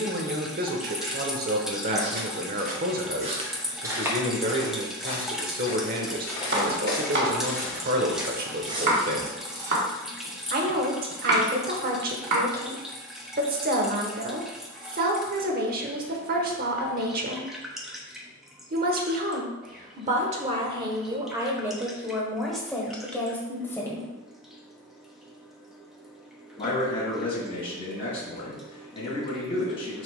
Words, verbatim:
When young Fizzlechick shot himself in the back with the Mariposa House, was resuming very little past with the silver handles. I think there was a Monte Carlo touch about the whole thing. I know I get the hardship of the king, but still, Monica, self-preservation is the first law of nature. You must be hung, but while hanging you, I admit that you are more sinned against than sinning. Myra had her resignation in next morning, and everybody knew that she was